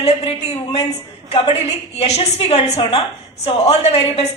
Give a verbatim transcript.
Celebrity women's kabaddi league ಯಶಸ್ವಿಗೊಳಿಸೋಣ. So all the very best.